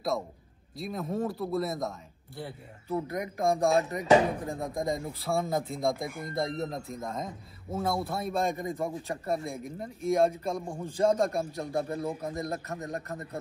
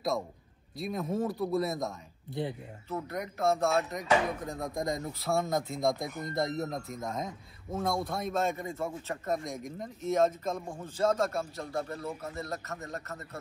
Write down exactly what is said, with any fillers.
आओ जिमें हूण तू गुलेंदा है तू डायरेक्ट आंदा डायरेक्ट यो करेंदा तेरा नुकसान ना थींदा ते कोई दा यो ना थींदा है उन्ना उठाई बाय करे तो को चक्कर ले गिनन ये आजकल बहुत ज्यादा काम चलदा पे लोकां दे लखां दे लखां दे